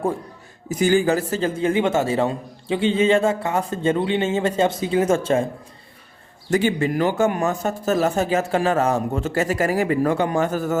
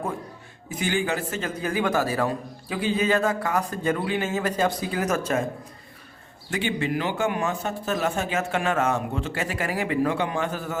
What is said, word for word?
को इसीलिए गणित से जल्दी जल्दी बता दे रहा हूँ, क्योंकि ये ज़्यादा खास ज़रूरी नहीं है, वैसे आप सीख लें तो अच्छा है। देखिए भिन्नों का मासा तथा लसा ज्ञात करना रहा हमको, तो कैसे करेंगे, भिन्नों का मासा तथा